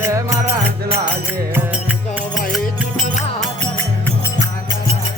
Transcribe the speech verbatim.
મારા હંસલા છે